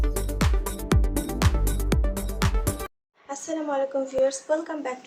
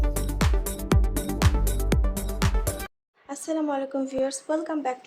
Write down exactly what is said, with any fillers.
আসসালামু আলাইকুম viewers, welcome back